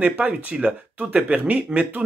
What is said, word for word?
n'est pas utile. Tout est permis, mais tout